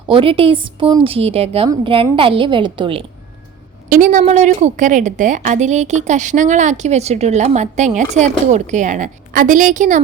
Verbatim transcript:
ഒരു ടീസ്പൂൺ ജീരകം, രണ്ടല്ലി വെളുത്തുള്ളി. ഇനി നമ്മളൊരു കുക്കർ എടുത്ത് അതിലേക്ക് കഷ്ണങ്ങളാക്കി വെച്ചിട്ടുള്ള മത്തങ്ങ ചേർത്ത് കൊടുക്കുകയാണ്. അതിലേക്ക്